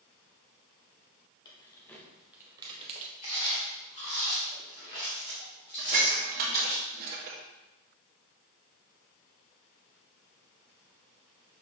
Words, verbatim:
(no speech)